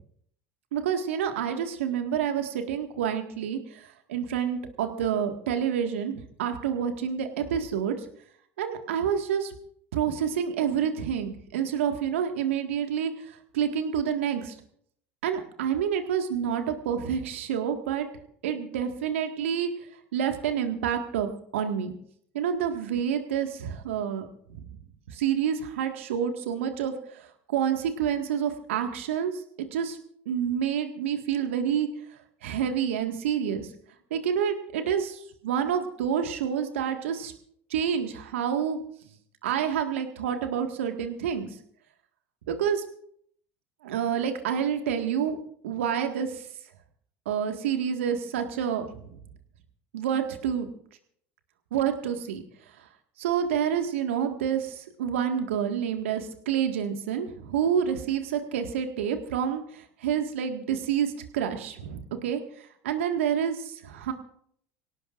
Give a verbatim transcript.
Because you know, I just remember I was sitting quietly in front of the television after watching the episodes, and I was just processing everything instead of, you know, immediately clicking to the next. And I mean, it was not a perfect show, but it definitely left an impact of on me. You know, the way this uh, series had showed so much of consequences of actions, it just made me feel very heavy and serious. Like, you know, it, it is one of those shows that just change how I have like thought about certain things. Because uh, like I'll tell you why this uh, series is such a worth to worth to see. So there is, you know, this one girl named as Clay Jensen who receives a cassette tape from his like deceased crush. Okay, and then there is